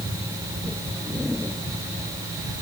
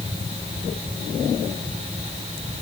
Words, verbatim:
(no speech)